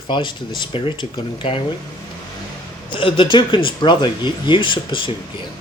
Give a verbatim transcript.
sacrifice to the spirit of Gunn and Cowie. Uh, the Ducan's brother, Yusuf Pasukian,